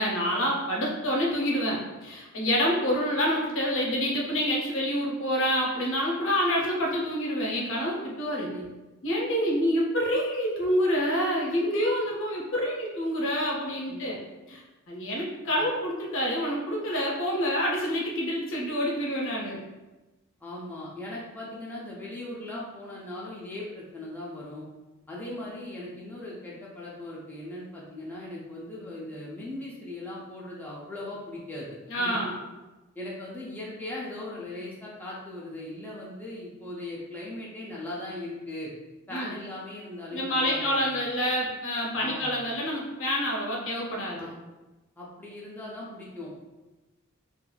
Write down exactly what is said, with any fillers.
நான்லாம் படுத்தோனே தூங்கிடுவேன். இடம், பொருள்லாம் நமக்கு தேவையில்ல. திடீர்னு எங்கேயாச்சும் வெளியூர் போறேன் அப்படின்னாலும் கூட அந்த இடத்துல படுத்து தூங்கிடுவேன். என் கணவர் திட்டுவாரு. "ஏன்டி நீ எப்புட்றீ நீ தூங்குற? எங்கேயோ வந்திருக்கோம் எப்புட்றீ நீ தூங்குற?" அப்படின்ட்டு. அது எனக்கு கடவுள் குடுத்துருக்காரு. உனக்கு குடுக்கல போங்க அப்படி சொல்லிட்டு கிண்டல் சொல்லிட்டு ஓடி போயிருவேன் நானு. ஆமா. எனக்கு பார்த்தீங்கன்னா, இந்த வெளியூர்லாம் போனனாலும் இதே பிரச்சனை தான் வரும். அதே மாரி எனக்கு இன்னொரு கெட்ட பழக்கம் இருக்கு. என்னன்னு பார்த்தீங்கன்னா, எனக்கு வந்து வ இந்த மின்விசிறியெல்லாம் போடுறது அவ்வளவா பிடிக்காது. ஆ. எனக்கு வந்து இயற்கையா ஏதோ ஒரு லேசா காத்து வருது. இல்ல வந்து இப்போதைய கிளைமேட்டே நல்லா தான் இருக்கு. ஃபேன் ம். இல்லாமயே இந்த இருந்தாலுமே பரவால்ல. மழைக்காலங்கள்ல, அ ஆமா. பனிக்காலங்கள்ல நமக்கு ஃபேன் அவ்வளவா தேவைப்படாது. ஆ. அப்படி இருந்தா தான் பிடிக்கும்.